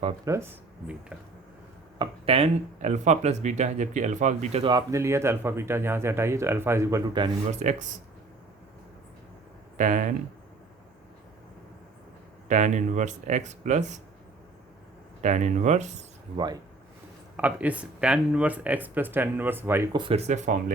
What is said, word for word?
Alpha plus beta. अब tan alpha plus beta है, जबकि अल्फ़ा बीटा तो आपने लिया था, अल्फ़ा बीटा यहाँ से हटाइए तो alpha is equal to tan inverse x, ten tan inverse x plus tan inverse Y. अब इस tan inverse x plus tan inverse Y को फिर से फॉर्मूले